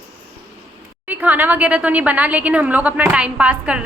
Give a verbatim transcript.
खाना वगैरह तो नहीं बना, लेकिन हम लोग अपना टाइम पास कर